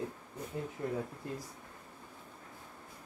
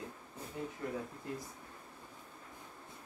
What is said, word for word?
ensure that it is